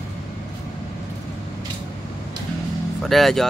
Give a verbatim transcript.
Và đây là giò